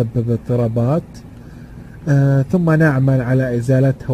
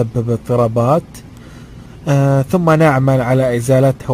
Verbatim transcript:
اضطرابات، آه ثم نعمل على إزالتها